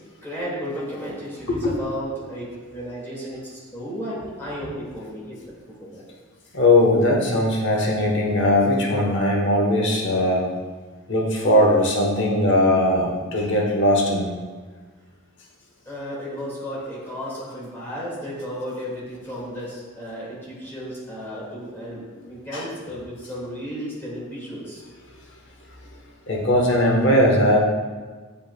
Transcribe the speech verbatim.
Great good documentary is about recognition. It's one eye-opening for me. It's like for that. Oh, that sounds fascinating. Uh, which one? I am always uh, looked for something uh, to get lost in. Uh, it was called A Cause of Empires. They covered everything from the uh, Egyptians uh, to an Incans uh, with some really stunning visuals. Echoes and empires.